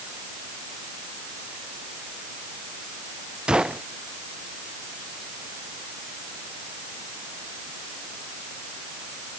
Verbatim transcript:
(no speech)